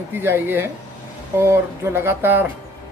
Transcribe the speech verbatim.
नतीजा ये है और जो लगातार